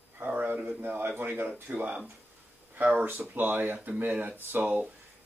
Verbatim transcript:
power out of it now. I've only got a two amp power supply at the minute, so